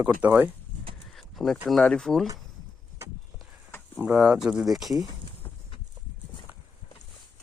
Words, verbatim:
করতে হয়। কোন একটা নারী ফুল আমরা যদি দেখি,